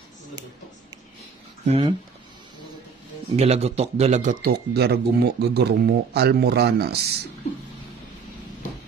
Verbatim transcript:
Hmm? Galagatok, galagatok, garagumo, gagarumo, almoranas.